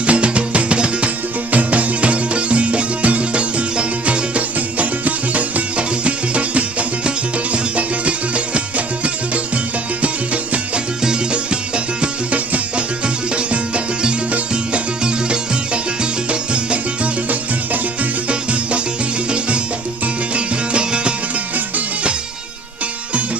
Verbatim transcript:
(no speech)